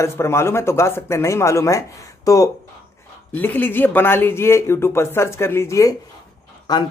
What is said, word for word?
इस पर मालूम है तो गा सकते हैं, नहीं मालूम है तो लिख लीजिए, बना लीजिए, यूट्यूब पर सर्च कर लीजिए।